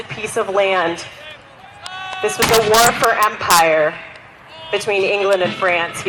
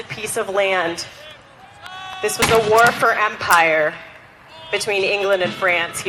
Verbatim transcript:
piece of land. This was a war for empire between England and France.